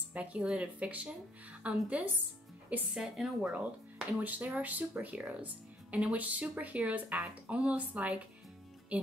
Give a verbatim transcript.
speculative fiction. Um, this is set in a world in which there are superheroes, and in which superheroes act almost like